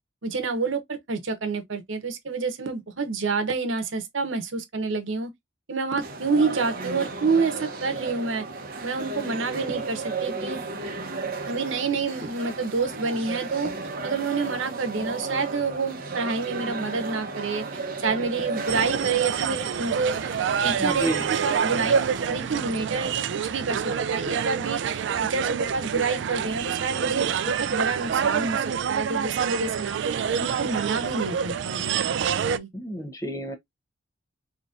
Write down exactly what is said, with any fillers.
मुझे ना वो लोग पर खर्चा करने पड़ते हैं, तो इसकी वज़ह से मैं बहुत ज़्यादा ही ना असहजता महसूस करने लगी हूँ कि मैं वहाँ क्यों ही जाती हूँ और क्यों ऐसा कर रही हूँ मैं। मैं उनको मना भी नहीं कर सकती कि अभी नई-नई मतलब दोस्त बनी है, तो अगर मैं उन्हें मना कर दी ना, तो शायद वो पढ़ाई में मेरा मदद ना करे, शायद मेरी बुराई करे या फिर मेरे जो टीचर है उनके साथ बुराई कर सकती है कि मॉनिटर है तो कुछ भी कर सकता है। या अगर भी टीचर सबके साथ बुराई कर दें ना, तो शायद मुझे एक बड़ा नुकसान हो सकता है, तो जिसकी वज़ह से ना मैं उनको मना भी नहीं कर पाती। जी,